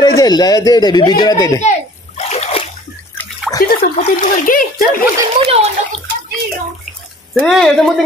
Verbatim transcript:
Rachel, natin, bibidyo natin. Dito, sumputin mo, Hargy. Sumputin mo yun. Sige, sumputin